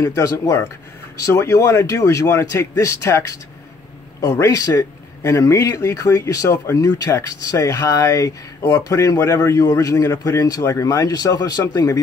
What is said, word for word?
it doesn't work. So what you want to do is you want to take this text, erase it, and immediately create yourself a new text. Say hi, or put in whatever you were originally going to put in to like remind yourself of something. Maybe